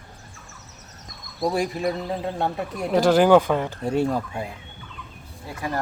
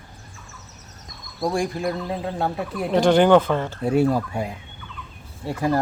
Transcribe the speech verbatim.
বাবু এই ফিলোডেন্ড্রনটার নামটা কি? এটা ring of fire. Ring of fire এখানে